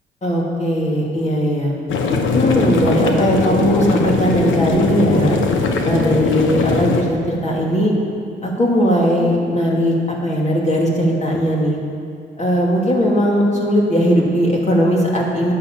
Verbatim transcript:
Oke, iya iya. Hmm, dari apa yang kamu sampaikan dari tadi ya, eee, dari apa, cerita-cerita ini, aku mulai narik, apa ya, narik garis ceritanya nih. Eee, mungkin memang sulit ya hidup di ekonomi saat ini.